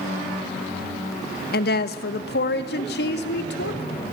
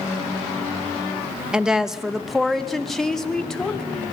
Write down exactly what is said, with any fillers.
And as for the porridge and cheese we took,